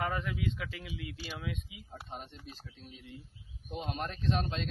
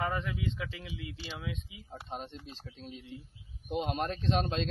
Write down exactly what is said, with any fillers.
अठारह से बीस कटिंग ली थी हमें इसकी, अठारह से बीस कटिंग ली थी। तो हमारे किसान भाई